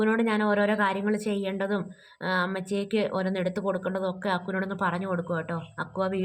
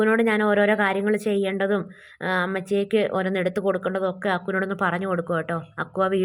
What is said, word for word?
അക്കുനോട് ഞാൻ ഓരോരോ കാര്യങ്ങൾ ചെയ്യേണ്ടതും അമ്മച്ചിക്ക് ഓരോന്ന് എടുത്ത് കൊടുക്കേണ്ടതും ഒക്കെ അക്കുനോടൊന്ന് പറഞ്ഞു കൊടുക്കും കേട്ടോ. അക്കു ആ